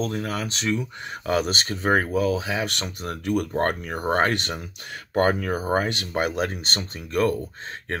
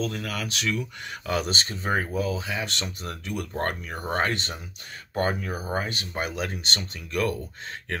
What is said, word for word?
holding on to. Uh, this could very well have something to do with broadening your horizon, broaden your horizon by letting something go. You